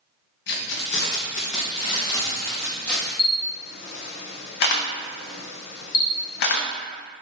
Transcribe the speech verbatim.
(no speech)